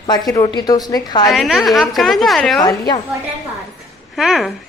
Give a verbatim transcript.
बाकी रोटी तो उसने खा ली, आप कहाँ जा रहे हो? खा लिया। हाँ